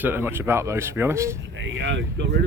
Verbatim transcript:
Don't know much about those, to be honest. There you go. Got rid of